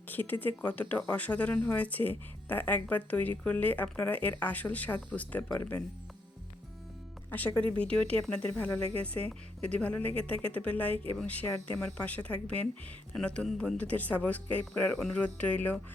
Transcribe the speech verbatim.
খেতে যে কতটা অসাধারণ হয়েছে তা একবার তৈরি করলে আপনারা এর আসল স্বাদ বুঝতে পারবেন। আশা করি ভিডিওটি আপনাদের ভালো লেগেছে। যদি ভালো লেগে থাকে তবে লাইক এবং শেয়ার দিয়ে আমার পাশে থাকবেন। নতুন বন্ধুদের সাবস্ক্রাইব করার অনুরোধ রইল।